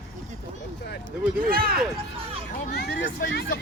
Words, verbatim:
Диви, диви, диви. Бери свої